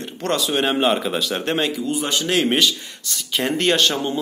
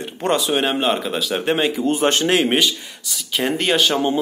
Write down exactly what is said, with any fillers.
Burası önemli arkadaşlar. Demek ki uzlaşı neymiş? Kendi yaşamımı